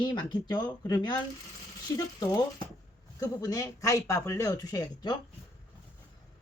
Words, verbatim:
많겠죠. 그러면 시습도 그 부분에 가입밥을 내어 주셔야겠죠.